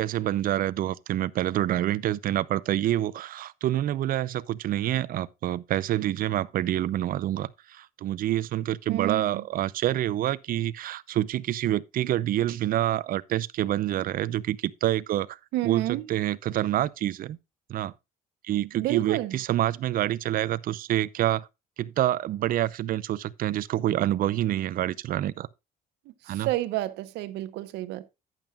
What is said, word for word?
कैसे बन जा रहा है दो हफ्ते में, पहले तो ड्राइविंग टेस्ट देना पड़ता है, ये वो। तो उन्होंने बोला ऐसा कुछ नहीं है, आप पैसे दीजिए मैं आपका डीएल बनवा दूँगा। तो मुझे ये सुन कर के बड़ा हुँ। आश्चर्य हुआ कि सोचिए किसी व्यक्ति का डीएल बिना अ, टेस्ट के बन जा रहा है, जो कि कितना एक अ, हुँ, बोल हुँ। सकते हैं खतरनाक चीज़ है, है ना? कि क्योंकि बिल्कुल। व्यक्ति समाज में गाड़ी चलाएगा तो उससे क्या कितना बड़े एक्सीडेंट्स हो सकते हैं जिसको कोई अनुभव ही नहीं है गाड़ी चलाने का, है ना? सही बात है, सही बिल्कुल सही बात।